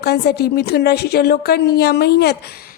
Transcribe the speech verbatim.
लोकांसाठी मिथुन राशीच्या लोकांनी या महिन्यात